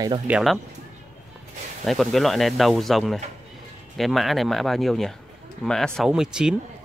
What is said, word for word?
này thôi, đẹp lắm. Đấy, còn cái loại này đầu rồng này, cái mã này mã bao nhiêu nhỉ? Mã sáu mươi chín.